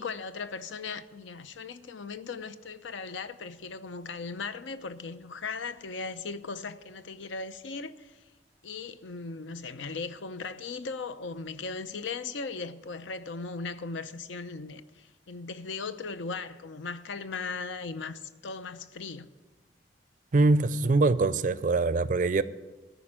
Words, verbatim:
con la otra persona, mira, yo en este momento no estoy para hablar, prefiero como calmarme porque enojada te voy a decir cosas que no te quiero decir y, no sé, me alejo un ratito o me quedo en silencio y después retomo una conversación en, en, desde otro lugar, como más calmada y más, todo más frío. Mm, pues es un buen consejo, la verdad, porque yo